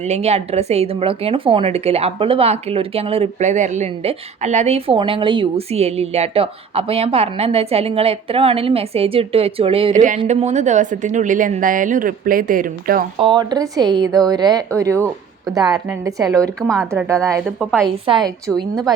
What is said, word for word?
അല്ലെങ്കിൽ address എഴുതുമ്പോഴൊക്കെയാണ് phone എടുക്കൽ. അപ്പോൾ ബാക്കിയുള്ളവർക്ക് ഞങ്ങൾ റിപ്ലൈ തരലുണ്ട്, അല്ലാതെ ഈ ഫോൺ ഞങ്ങൾ യൂസ് ചെയ്യലില്ല കേട്ടോ. അപ്പോൾ ഞാൻ പറഞ്ഞത് എന്താ വെച്ചാൽ നിങ്ങൾ എത്ര വേണമെങ്കിലും മെസ്സേജ് ഇട്ട് വെച്ചോളൂ, ഒരു രണ്ട് മൂന്ന് ദിവസത്തിൻ്റെ ഉള്ളിൽ എന്തായാലും റിപ്ലൈ തരും കേട്ടോ. ഓർഡർ ചെയ്തവരെ ഒരു ഉദാഹരണം ഉണ്ട്, ചിലവർക്ക് മാത്രം കേട്ടോ. അതായത് ഇപ്പോൾ പൈസ അയച്ചു, ഇന്ന്